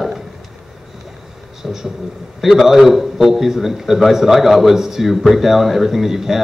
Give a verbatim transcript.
Social blueprint. I think a valuable piece of advice that I got was to break down everything that you can.